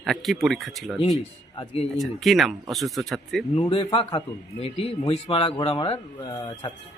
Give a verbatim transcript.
আর কি পরীক্ষা ছিল? ইংলিশ। আজকে কি নাম অসুস্থ ছাত্রী? নুরেফা খাতুন, মেয়েটি মহিষমারা ঘোড়ামারার ছাত্রী।